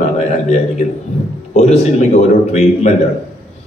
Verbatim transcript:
ആണ് ഞാൻ വിചാരിക്കുന്നത്. ഓരോ സിനിമയ്ക്ക് ഓരോ ട്രീറ്റ്മെൻ്റാണ്.